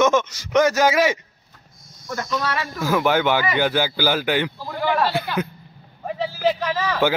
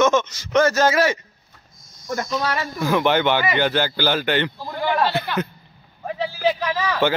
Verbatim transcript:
ओए जैक रे ओ धक्का मारा तू भाई भाग गया जैक फिलहाल टाइम